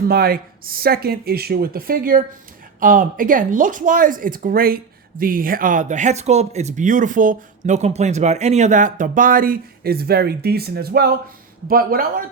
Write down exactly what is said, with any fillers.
my second issue with the figure. Um, again, looks-wise, it's great. The uh, the head sculpt, it's beautiful. No complaints about any of that. The body is very decent as well. But what I want to